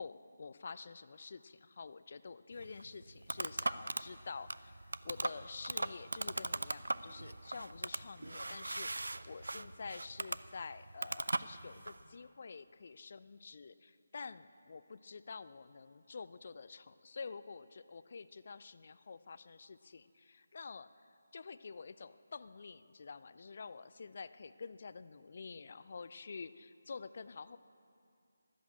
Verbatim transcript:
我发生什么事情，然后我觉得我第二件事情是想要知道我的事业，就是跟你一样，就是虽然我不是创业，但是我现在是在呃，就是有一个机会可以升职，但我不知道我能做不做得成。所以如果我知我可以知道十年后发生的事情，那就会给我一种动力，你知道吗？就是让我现在可以更加的努力，然后去做得更好。